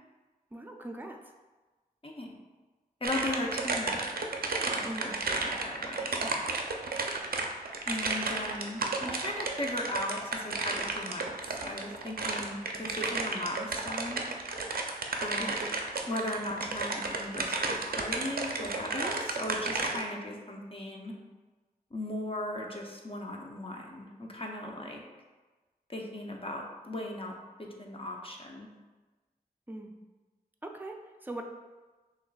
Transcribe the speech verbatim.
Wow, congrats. Dang it. It'll be your turn. And um, I'm trying to figure out, since I have a few marks, so I was thinking, this is a milestone, whether or not to have this party with others, or just kind of do something more just one-on-one. I'm kind of like thinking about weighing out between the option. Mm. Okay. So what